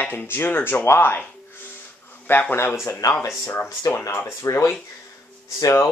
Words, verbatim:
back in June or July. Back when I was a novice, or I'm still a novice, really. So